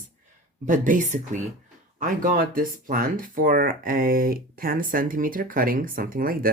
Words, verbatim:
But basically, I got this planned for a ten centimeter cutting, something like this.